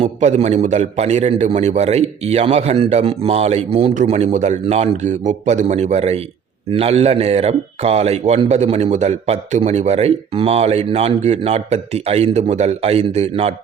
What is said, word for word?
முப்பது மணி முதல் பனிரெண்டு மணி வரை, யமகண்டம் மாலை மூன்று மணி முதல் நான்கு முப்பது மணி வரை. நல்ல நேரம் காலை ஒன்பது மணி முதல் பத்து மணி வரை, மாலை நான்கு நாற்பத்தி ஐந்து முதல் ஐந்து நாற்பது